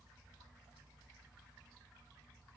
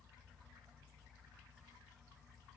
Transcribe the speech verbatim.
(no speech)